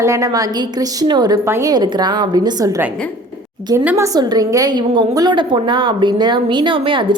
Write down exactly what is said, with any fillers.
கல்யாணமாகி கிருஷ்ண ஒரு பையன் இருக்கிறான் அப்படின்னு சொல்கிறாங்க. என்னம்மா சொல்கிறீங்க, இவங்க உங்களோட பொண்ணா அப்படின்னு மீனாவுமே அது